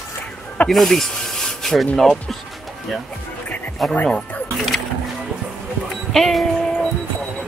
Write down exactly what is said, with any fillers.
You know these turn knobs? Yeah. I don't know. And